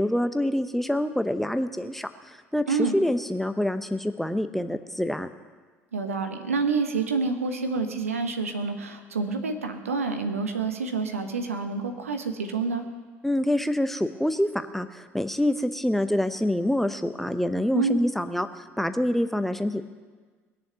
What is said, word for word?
比如说注意力提升或者压力减少。那持续练习呢，会让情绪管理变得自然。有道理。那练习正念呼吸或者积极暗示的时候呢，总是被打断，有没有适合新手的小技巧，能够快速集中的？嗯，可以试试数呼吸法啊，每吸一次气呢，就在心里默数啊，也能用身体扫描，把注意力放在身体